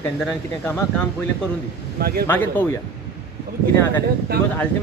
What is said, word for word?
केंद्रान कितें काम काम पयलें करून दी मागीर मागीर पळोवया कितें जाता तें.